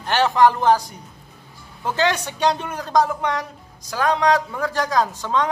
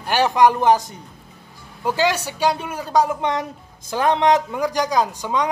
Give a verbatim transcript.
evaluasi. Oke, sekian dulu dari Pak Lukman. Selamat mengerjakan. Semangat.